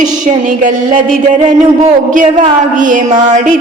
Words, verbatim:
ಶಿಷ್ಯನಿಗಲ್ಲದಿದರನು ಭೋಗ್ಯವಾಗಿಯೇ ಮಾಡಿ